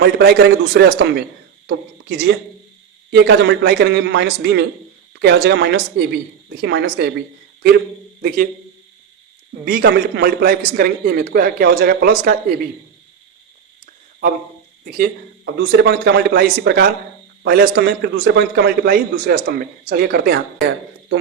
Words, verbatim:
Multiply करेंगे दूसरे स्तंभ में तो कीजिए, ए का जब मल्टीप्लाई करेंगे माइनस बी में तो क्या हो जाएगा माइनस ए बी, देखिए माइनस का ए बी। फिर देखिए बी का मल्टीप्लाई किस करेंगे ए में तो क्या हो जाएगा प्लस का ए बी। अब देखिए अब दूसरे पंक्ति का मल्टीप्लाई इसी प्रकार पहले स्तंभ में, फिर दूसरे पंक्ति का मल्टीप्लाई दूसरे स्तंभ में। चलिए करते हैं। तो